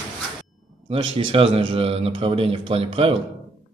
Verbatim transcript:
Знаешь, есть разные же направления в плане правил.